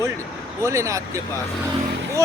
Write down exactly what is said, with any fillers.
Gold Bholenath के पास।